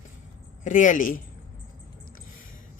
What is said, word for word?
Really.